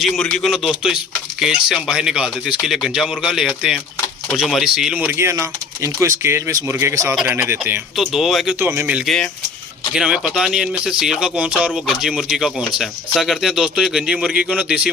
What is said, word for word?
जी मुर्गी को ना दोस्तों इस केज से हम बाहर निकाल देते हैं। इसके लिए गंजा मुर्गा ले आते हैं और जो हमारी सील मुर्गी है ना, इनको इस केज में इस मुर्गे के साथ रहने देते हैं। तो दो एग तो हमें मिल गए हैं, लेकिन हमें पता नहीं है इनमें से सील का कौन सा और वो गंजी मुर्गी का कौन सा है। ऐसा करते हैं दोस्तों, ये गंजी मुर्गी को ना देसी